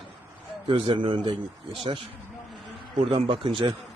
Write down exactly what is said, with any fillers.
gözlerinin önünden geçer. Buradan bakınca